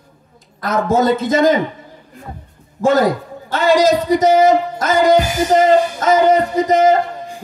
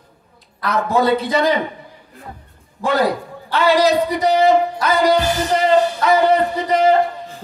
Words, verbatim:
আর বলে কি জানেন, বলে আরে স্পিটে আরে স্পিটে আরে স্পিটে